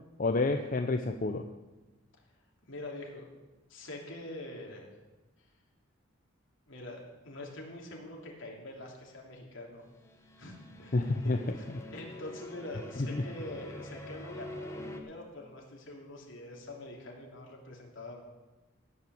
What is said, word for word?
o de Henry Cejudo? Mira, viejo, sé que... Mira, no estoy muy seguro que Caín Velázquez sea mexicano. Entonces, mira, sé que, sé que lo ganó primero, pero no estoy seguro si es americano y no representaba